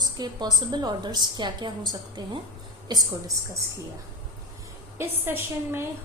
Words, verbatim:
उसके possible orders क्या क्या हो सकते हैं इसको डिस्कस किया। इस सेशन में